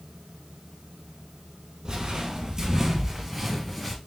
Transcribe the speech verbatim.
(no speech)